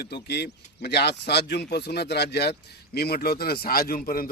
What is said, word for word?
येतो की म्हणजे आज सात जून पासूनच राज्यात मी म्हटलं होतं ना सहा जून पर्यंत